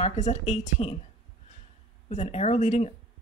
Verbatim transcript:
mark is at eighteen, with an arrow leading